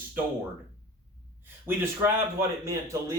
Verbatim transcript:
restored. We described what it meant to live